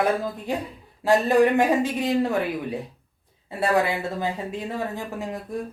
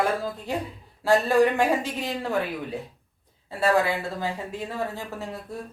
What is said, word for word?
colour നോക്കിക്കേ, നല്ല ഒരു മെഹന്തി ഗ്രീൻ എന്ന് പറയൂലേ, എന്താ പറയേണ്ടത്, മെഹന്തി എന്ന് പറഞ്ഞപ്പോൾ നിങ്ങൾക്ക്